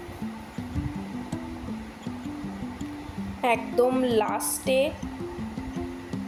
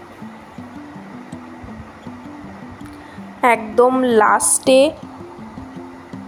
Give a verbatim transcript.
একদম লাস্টে